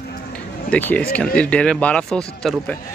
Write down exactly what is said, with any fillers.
देखिए इसके अंदर ढेर है बारह सौ सत्तर रुपये।